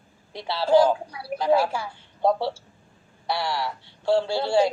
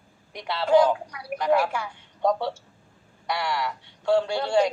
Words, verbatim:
ที่กาบอกนะครับก็เพิ่มอ่าเพิ่มเรื่อยๆ